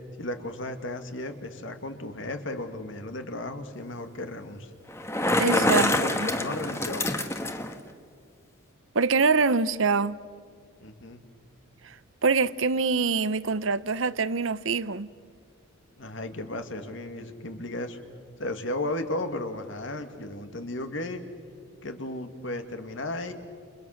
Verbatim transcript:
Si las cosas están así, empezar con tu jefa y con tus compañeros de trabajo, sí es mejor que renuncies. Exacto. ¿Por qué no he renunciado? Ujú. Porque es que mi, mi contrato es a término fijo. Ajá, ¿y qué pasa? ¿Eso qué, qué implica eso? O sea, yo soy abogado y todo, pero ajá, yo tengo entendido que, que tú puedes terminar ahí